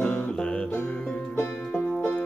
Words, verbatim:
leather.